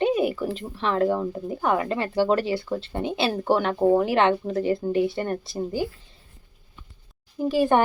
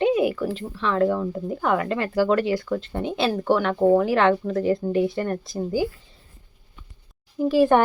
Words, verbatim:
కాబట్టి కొంచెం హార్డ్గా ఉంటుంది. కావాలంటే మెత్తగా కూడా చేసుకోవచ్చు, కానీ ఎందుకో నాకు ఓన్లీ రాగి పిండితో చేసిన టేస్టే నచ్చింది. ఇంక ఈసారి